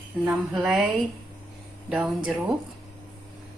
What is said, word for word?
enam helai daun jeruk,